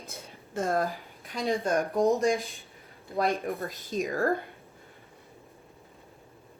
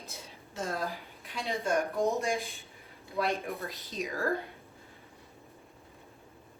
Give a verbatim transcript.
the kind of the goldish white over here.